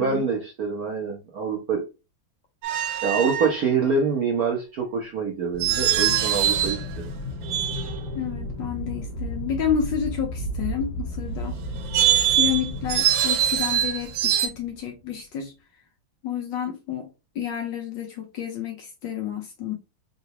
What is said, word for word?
Ben de isterim aynen. Avrupa ya Avrupa şehirlerinin mimarisi çok hoşuma gidiyor benim de. O yüzden Avrupa'yı isterim. Evet ben de isterim. Bir de Mısır'ı çok isterim. Mısır'da piramitler eskiden beri hep dikkatimi çekmiştir. O yüzden o yerleri de çok gezmek isterim aslında.